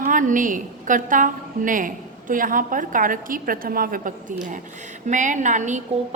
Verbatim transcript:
यहाँ ने, कर्ता ने, तो यहाँ पर कारक की प्रथमा विभक्ति है। मैं नानी को